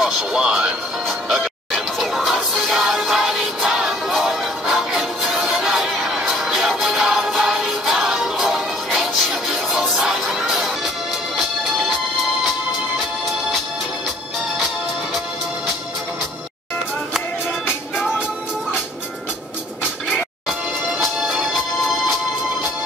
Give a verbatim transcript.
Across the line. Again for.